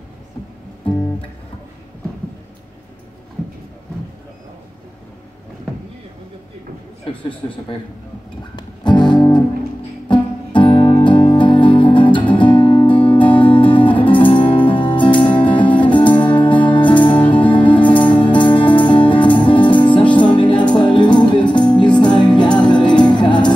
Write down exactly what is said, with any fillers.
Все, все, все, все, поехали.